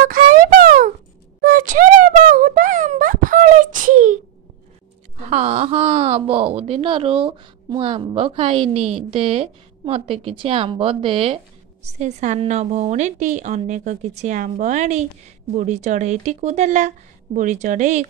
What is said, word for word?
ଖାଇବ? ଗଛରେ ବହୁତ ଆମ୍ବ ଫଳିଛି। ହଁ ହଁ ବହୁ ଦିନରୁ ମୁଁ ଆମ୍ବ ଖାଇନି, ଦେ ମୋତେ କିଛି ଆମ୍ବ ଦେ। ସେ ସାନ ଭଉଣୀଟି ଅନେକ କିଛି ଆମ୍ବ ଆଣି ବୁଢ଼ୀ ଚଢ଼େଇଟିକୁ ଦେଲା। ବୁଢ଼ୀ ଚଢ଼େଇ